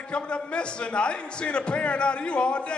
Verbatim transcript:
coming up missing. I ain't seen a parent out of you all day.